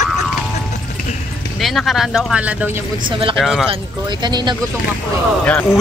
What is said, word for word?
Hindi, nakaraan daw, kala daw niya bunso sa malaki daw chan ko. Eh, kanina gutom ako eh. Yeah.